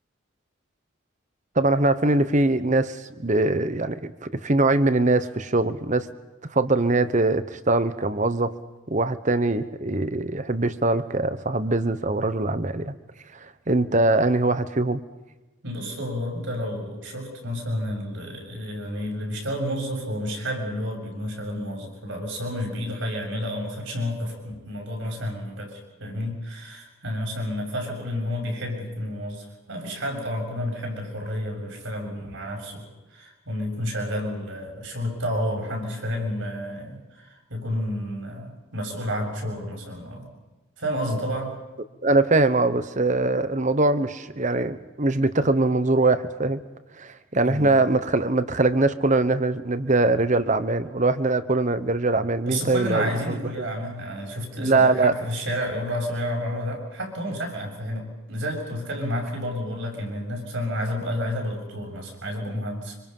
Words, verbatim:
طبعا احنا عارفين ان في ناس ب... يعني في في نوعين من الناس في الشغل. ناس تفضل ان هي ت- تشتغل كموظف، وواحد تاني يحب يشتغل كصاحب بيزنس او رجل اعمال يعني. انت انهي واحد فيهم؟ بص، هو انت لو شفت مثلا ال- يعني اللي بيشتغل موظف هو مش حابب اللي هو بي- إن هو شغال موظف، لا بس هو مش بإيده حاجة يعملها أو ما خدش موقف الموضوع ده مثلا من بدري، فاهمني؟ يعني مثلا ما ينفعش تقول إن هو بيحب يكون موظف، لا مفيش حد طبعا، كلنا بنحب الحرية واللي بيشتغل مع نفسه، وإنه يكون شغال آه، الشغل بتاعه هو محدش فاهم آه، يكون آه، مسؤول عن شغله مثلا أو فاهم قصدي طبعا. انا فاهم اه، بس آه، الموضوع مش يعني مش بيتاخد من منظور واحد، فاهم؟ يعني احنا ما اتخل- ما اتخلقناش كلنا ان احنا نبقى رجال اعمال. ولو احنا كلنا نبقى رجال اعمال، مين بس تاني اللي كلنا هيبقى عايزين نكون موظفين؟ أعمال، يعني شفت شفت لا حد في لا. الشارع يقول له عايز أبقى أعمل ده، حتى هو مش عارف. أنا فاهمك زي كنت بتكلم معاك فيه برضه، بقول لك إن الناس مثلا عايز أبقى عايز أبقى دكتور مثلا، عايز أبقى مهندس.